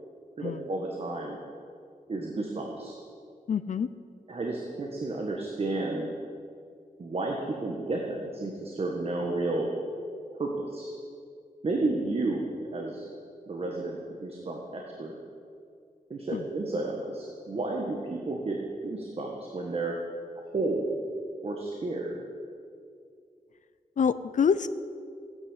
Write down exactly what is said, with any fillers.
Mhm. all the time is Goosebumps. Mhm. I just can't seem to understand why people get them. It seems to serve no real purpose. Maybe you, as the resident Goosebump expert, can shed Hmm. some insight on this. Why do people get goosebumps when they're cold or scared? Well, goose